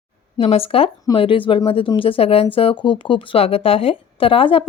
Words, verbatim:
नमस्कार, मयुरीज वर्ल्डमध्ये तुमचं सगळ्यांचं खूप खूप स्वागत आहे। तर आज आपण